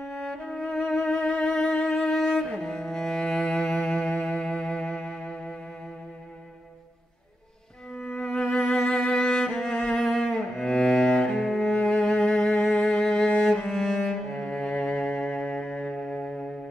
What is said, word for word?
(no speech)